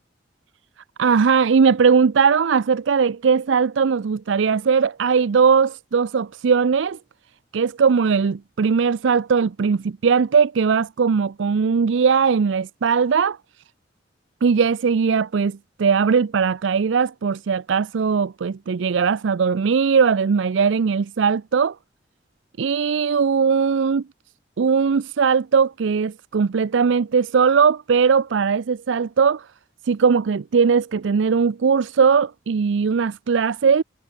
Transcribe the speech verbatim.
Ajá, y me preguntaron acerca de qué salto nos gustaría hacer. Hay dos, dos opciones, que es como el primer salto del principiante, que vas como con un guía en la espalda y ya ese guía pues te abre el paracaídas por si acaso pues te llegarás a dormir o a desmayar en el salto. Y un, un salto que es completamente solo, pero para ese salto sí como que tienes que tener un curso y unas clases.